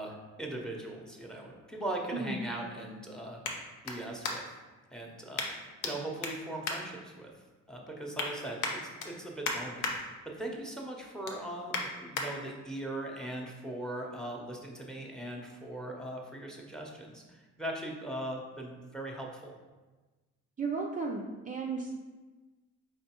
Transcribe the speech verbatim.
uh, individuals, you know, people I can hang out and uh, B S with, and uh, you know, hopefully form friendships with. Uh, because, like I said, it's, it's a bit lonely. But thank you so much for uh, you know, the ear, and for uh, listening to me, and for uh, for your suggestions. You've actually uh, been very helpful. You're welcome. And